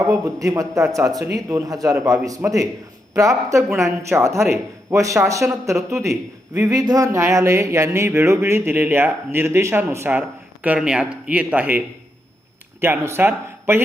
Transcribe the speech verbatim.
व बुद्धिमत्ता चाचणी दोन हजार बावीसमध्ये प्राप्त गुणांच्या आधारे व शासन तरतुदी विविध न्यायालये यांनी वेळोवेळी दिलेल्या निर्देशानुसार करण्यात येत आहे. त्यानुसार